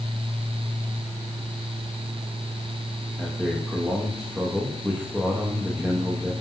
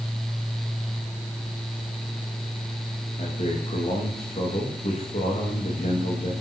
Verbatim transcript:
After a prolonged struggle which brought on the general death